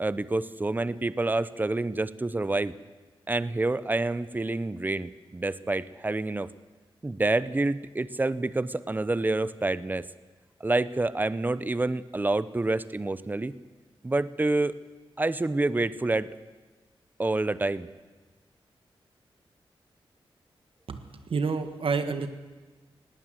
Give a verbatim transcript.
uh, because so many people are struggling just to survive. And here I am feeling drained despite having enough. That guilt itself becomes another layer of tiredness. Like uh, I am not even allowed to rest emotionally, but uh, I should be grateful at all the time. You know, I under